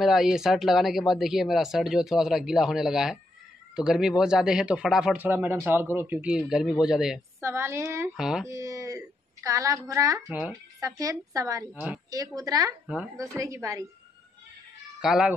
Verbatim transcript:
मेरा ये शर्ट लगाने के बाद देखिए मेरा शर्ट जो थोड़ा थोड़ा गीला होने लगा है। तो गर्मी बहुत ज़्यादा है, तो फटाफट थोड़ा मैडम सवाल करो क्योंकि गर्मी बहुत ज़्यादा है। सवाल ये है हाँ? कि काला घोड़ा हाँ? सफेद सवारी हाँ? एक उतरा हाँ? दूसरे की बारी। काला